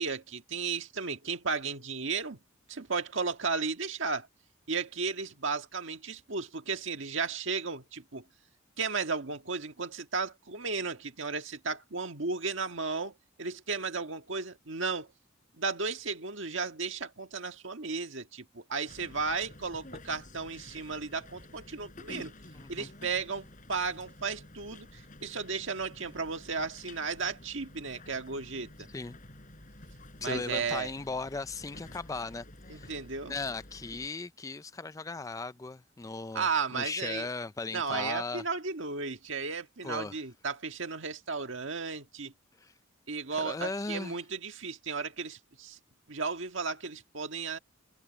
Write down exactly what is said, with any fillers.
E aqui tem isso também. Quem paga em dinheiro, você pode colocar ali e deixar. E aqui eles basicamente expulsam. Porque assim, eles já chegam, tipo, quer mais alguma coisa? Enquanto você tá comendo aqui, tem hora que você tá com o hambúrguer na mão, eles querem mais alguma coisa? Não. Dá dois segundos, já deixa a conta na sua mesa, tipo. Aí você vai, coloca o cartão em cima ali da conta e continua comendo. Eles pegam, pagam, faz tudo e só deixa a notinha pra você assinar e dar tip, né? Que é a gorjeta. Sim. Você levantar é... e ir embora assim que acabar, né? Entendeu? Não, aqui, aqui os caras jogam água no, ah, mas no chão aí... pra limpar. Não, aí é final de noite, aí é final Pô. de... Tá fechando o restaurante. Igual ah. aqui é muito difícil. Tem hora que eles... Já ouvi falar que eles podem